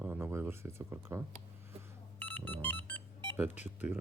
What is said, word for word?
новая версия цукорка пять чотири.